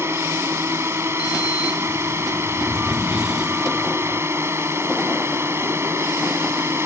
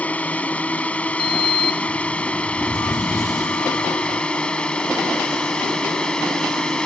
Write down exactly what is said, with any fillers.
(no speech)